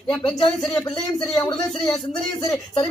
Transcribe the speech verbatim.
என் பெஞ்சாலும் சரி, என் பிள்ளையும் சரி, என் உடலும் சரி, என் சிந்தனையும் சரி சரி